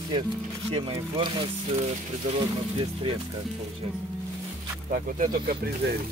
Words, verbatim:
Схема и форма с придорожным без треска получается. Так, вот это капризерий.